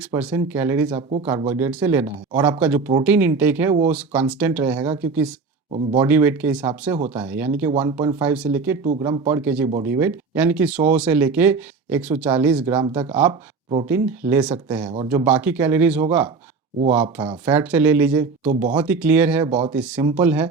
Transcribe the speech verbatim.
Percent calories आपको carbohydrate से लेना है और आपका जो प्रोटीन इंटेक है वो कांस्टेंट रहेगा क्योंकि बॉडी वेट के हिसाब से होता है, यानी कि वन पॉइंट फाइव से लेके टू ग्राम पर केजी बॉडी वेट, यानी कि सौ से लेके एक सौ चालीस ग्राम तक आप प्रोटीन ले सकते हैं और जो बाकी कैलोरीज होगा वो आप फैट से ले लीजिए। तो बहुत ही क्लियर है, बहुत ही सिंपल है।